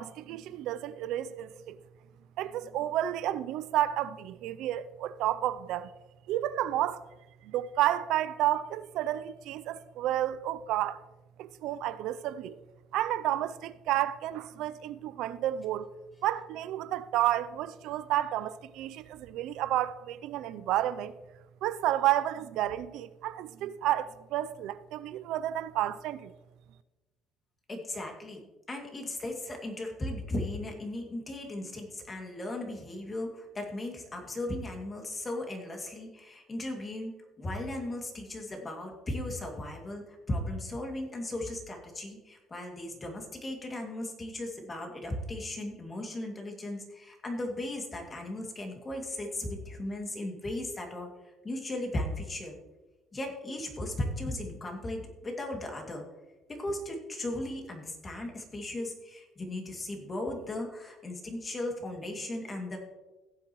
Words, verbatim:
Investigation doesn't erase instincts. It just overlay a new set of behavior on top of them. Even the most docile pet dog can suddenly chase a squirrel or guard its home aggressively, and a domestic cat can switch into hunter mode when playing with a toy, which shows that domestication is really about creating an environment where survival is guaranteed and instincts are expressed selectively rather than constantly. Exactly. And it's this interplay between innate instincts and learned behavior that makes observing animals so endlessly. Interviewing wild animals teaches about pure survival, problem solving, and social strategy, while these domesticated animals teach us about adaptation, emotional intelligence, and the ways that animals can coexist with humans in ways that are mutually beneficial. Yet each perspective is incomplete without the other. Because to truly understand a species, you need to see both the instinctual foundation and the